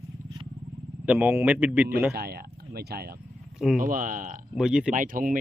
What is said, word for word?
แต่มองเม็ดบิดๆอยู่นะไม่ใช่อ่ะไม่ใช่หรอกเพราะว่าเบอร์ยี่สิบใบธง